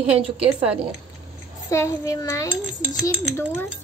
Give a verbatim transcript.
Rende o que, Sarinha? Serve mais de duas